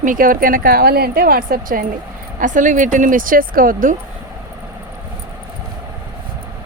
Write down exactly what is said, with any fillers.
మీకు ఎవరికైనా కావాలి అంటే వాట్సాప్ చేయండి. అసలు వీటిని మిస్ చేసుకోవద్దు.